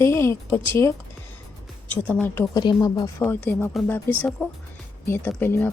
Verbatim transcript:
એક પછી એક. જો તમારે ઢોકળિયામાં બાફવા હોય તો એમાં પણ બાફી શકો. મેં તપેલીમાં